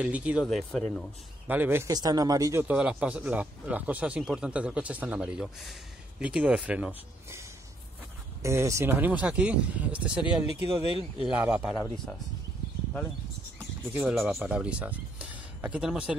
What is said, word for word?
el líquido de frenos, ¿vale? Ves que está en amarillo, todas las, las, las cosas importantes del coche están en amarillo. Líquido de frenos. Eh, si nos venimos aquí, este sería el líquido del lavaparabrisas, ¿vale? Líquido del lavaparabrisas. Aquí tenemos el